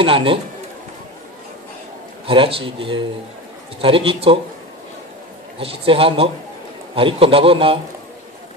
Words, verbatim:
nane haraciye igihe bitari gito nashitse hano ariko ndabona